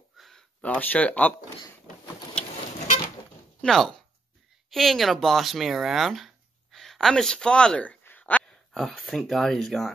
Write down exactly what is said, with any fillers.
But I'll show you up. No. He ain't gonna boss me around. I'm his father. I oh, thank God he's gone.